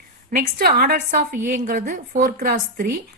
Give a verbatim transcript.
Next orders of ஏங்கிறது four cross three.